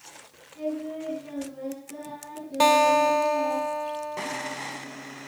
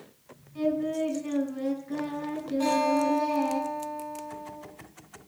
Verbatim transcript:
Every time I